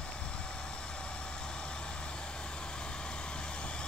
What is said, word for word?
(no speech)